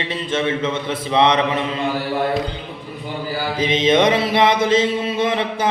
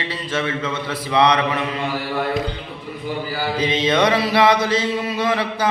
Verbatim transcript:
बिल्वपत्र शिवार्पणम् दिव्यरंगातुलिंगं रक्ता